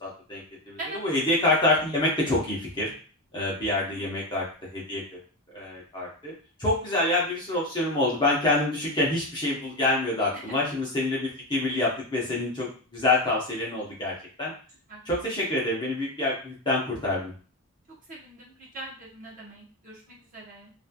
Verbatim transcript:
tatlı denk getirebiliriz. Evet. Bu hediye kartı artık yemek de çok iyi fikir. Ee, bir yerde yemek kartı, hediye e, kartı. Çok güzel ya, bir sürü opsiyonum oldu. Ben kendim düşünürken hiçbir şey bul gelmiyordu aklıma. Şimdi seninle bir fikir birliği yaptık ve senin çok güzel tavsiyelerin oldu gerçekten. Evet. Çok teşekkür ederim. Beni büyük bir yükten kurtardın. Çok sevindim. Rica ederim. Ne demek. Görüşmek üzere.